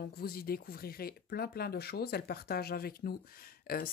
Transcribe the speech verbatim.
Donc vous y découvrirez plein plein de choses. Elle partage avec nous euh,